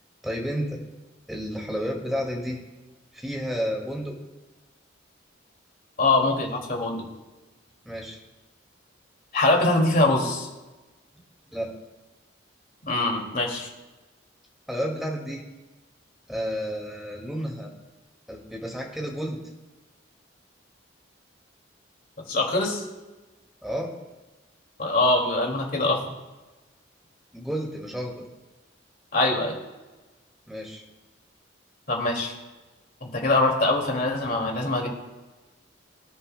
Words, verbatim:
طيب انت الحلويات بتاعتك دي فيها بندق؟ اه ممكن يتحط فيها بندق. ماشي. الحلويات بتاعتك دي فيها رز؟ لا. امم ماشي. الحلويات بتاعتك دي آه لونها بيبقى ساعات كده جولد. بس خلص. اه. اه بيبقى لونها كده اه. جولد مش اخضر. ايوه ايوه. ماشي. طب ماشي. انت كده قربت قوي، فانا لازم لازم اجيب.